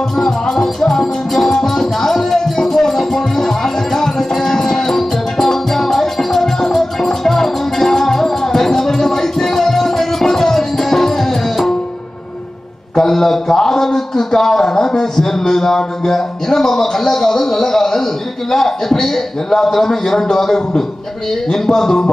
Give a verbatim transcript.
கள்ள காதலுக்கு காரணமே செல்லுதானுங்க. என்ன மாமா கள்ள காதல் நல்ல காதல் இருக்குல்ல? எப்படி? எல்லாத்துலயுமே இரண்டு வகை உண்டு. எப்படி? இன்பம் துன்பம்.